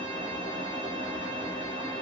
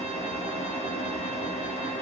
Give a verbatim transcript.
(no speech)